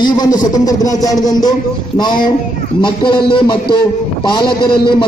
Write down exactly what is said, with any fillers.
ಈ ಒಂದು ಸ್ವತಂತ್ರ ದಿನಾಚರಣೆದಂದು ನಾವು ಮಕ್ಕಳಲ್ಲಿ ಮತ್ತು ಪಾಲಕರಲ್ಲಿ